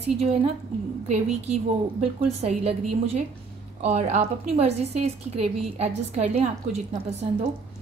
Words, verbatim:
सी जो है ना ग्रेवी की वो बिल्कुल सही लग रही है मुझे। और आप अपनी मर्ज़ी से इसकी ग्रेवी एडजस्ट कर लें, आपको जितना पसंद हो।